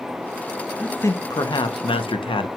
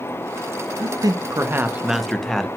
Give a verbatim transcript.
I think perhaps Master Tad